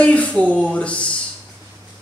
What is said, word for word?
force